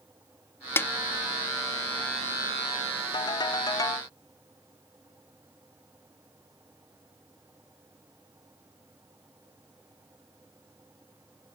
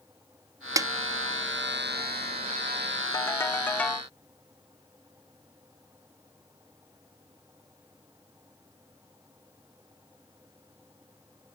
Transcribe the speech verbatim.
(no speech)